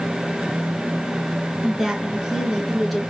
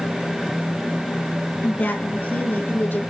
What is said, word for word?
That completely polluted